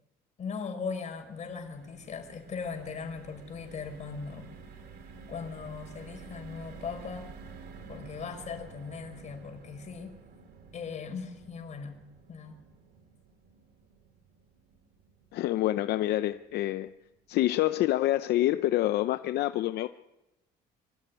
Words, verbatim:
No voy a ver las noticias, espero enterarme por Twitter cuando, cuando se elija el nuevo papa, porque va a ser tendencia, porque sí. Eh, y bueno, nada. Bueno, Cami, dale. Eh, sí, yo sí las voy a seguir, pero más que nada porque me